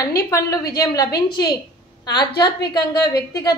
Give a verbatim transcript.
అన్ని పనులు విజయం లభించి ఆధ్యాత్మికంగా వ్యక్తిగత